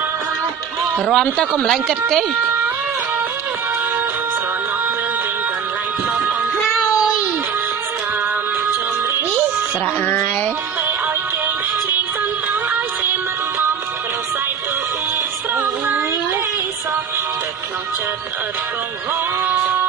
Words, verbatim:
รวมตัวก็มาเล่นกัดเก้สระอาย